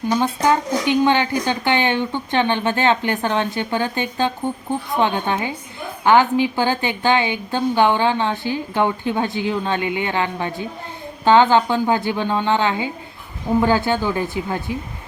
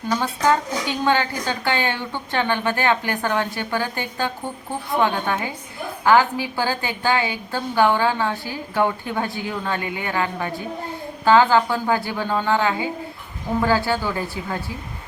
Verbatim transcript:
नमस्कार, कुकिंग मराठी तडका या यूट्यूब चॅनलमध्ये आपले सर्वांचे परत एकदा खूप खूप स्वागत आहे। आज मी परत एकदा एकदम गावरान अशी गावठी भाजी घेऊन आलेली आहे, रानभाजी। तर आज आपण भाजी बनवणार आहे उंबराच्या दोड्याची भाजी।